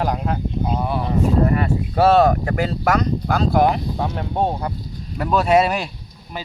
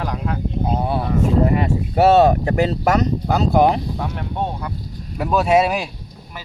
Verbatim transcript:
หลังฮะอ๋อสี่ร้อยห้าสิบก็จะเป็นปั๊มปั๊มของปั๊มแบมโบ้ครับแบมโบ้แท้เลยไหม